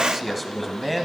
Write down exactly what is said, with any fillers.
C S was a man